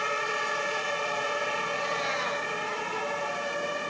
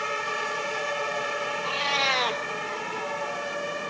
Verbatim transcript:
(no speech)